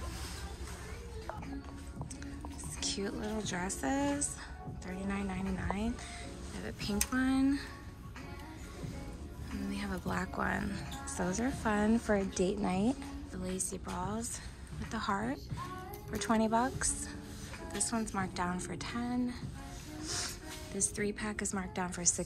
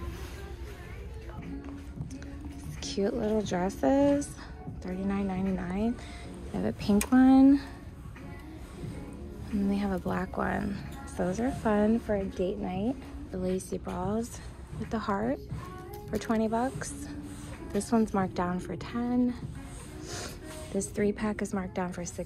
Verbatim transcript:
These cute little dresses, thirty-nine ninety-nine. They have a pink one, and then they have a black one. So those are fun for a date night. The lacy bras with the heart for twenty bucks. This one's marked down for ten. This three pack is marked down for six.